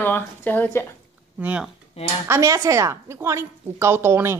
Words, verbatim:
吗？再喝这。没有。啊，没啊切啦！你看你有高度呢。